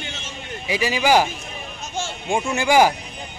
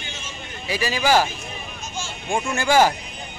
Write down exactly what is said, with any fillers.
এইটা নিবা মোটু নেবা